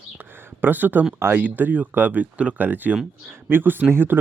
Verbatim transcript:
ప్రస్తుతం ఆ ఇద్దరి యొక్క వ్యక్తుల పరిచయం మీకు స్నేహితుల